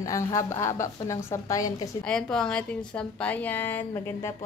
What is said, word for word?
Ang haba-haba po ng sampayan kasi ayan po ang ating sampayan. Maganda po.